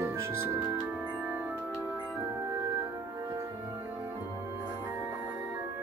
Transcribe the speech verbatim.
she said.